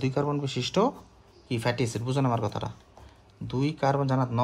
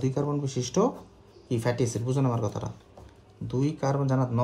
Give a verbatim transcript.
দুই কার্বন বিশিষ্ট কি ফ্যাটি অ্যাসিড, বুঝুন আমার কথাটা। দুই কার্বন জানাত